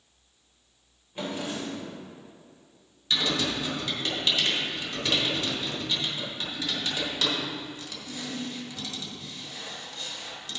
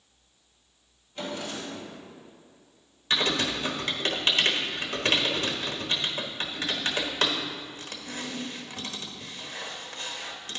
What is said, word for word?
(no speech)